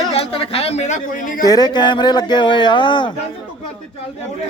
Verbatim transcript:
ਤੇਰੇ ਕੈਮਰੇ ਲੱਗੇ ਹੋਏ ਆ।